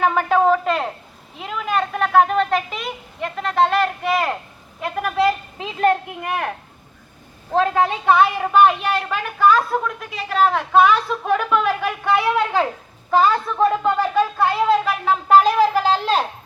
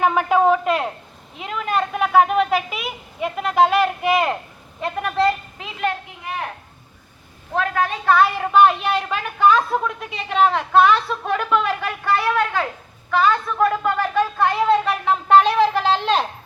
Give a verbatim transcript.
நம்மகிட்ட ஓட்டு இரவு நேரத்துல கதவை தட்டி எத்தனை தலை இருக்கு, எத்தனை பேர் வீட்டுல இருக்கீங்க, ஒரு தலைக்கு ஆயிரம் ரூபாய் ஐயாயிரம் ரூபாய்னு காசு கொடுத்து கேட்கிறாங்க. காசு கொடுப்பவர்கள் கயவர்கள், காசு கொடுப்பவர்கள் கயவர்கள், நம் தலைவர்கள் அல்ல.